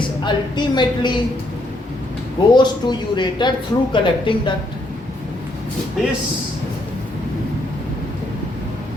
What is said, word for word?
ultimately goes to ureter through conducting duct. This